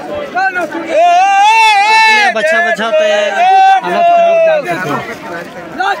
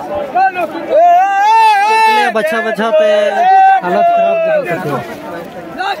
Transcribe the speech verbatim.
बच्चा बच्चा पे हालत खराब